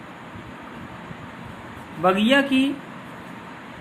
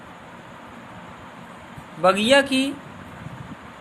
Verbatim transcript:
बगिया की